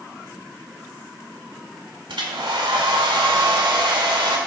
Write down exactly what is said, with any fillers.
(no speech)